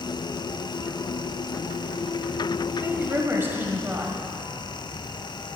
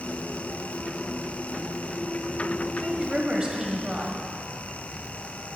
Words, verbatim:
Rivers King Broad.